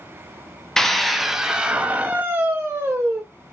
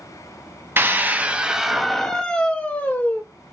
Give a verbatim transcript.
(no speech)